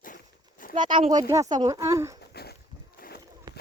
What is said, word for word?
በጣም ጎጆ አሰሙ